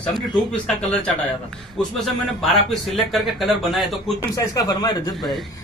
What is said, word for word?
Seventy two piece का colour chart आया था, उसमें से मैंने बारह पीस सिलेक्ट करके कलर बनाए। तो कुछ साइज का फरमाया रजत भाई।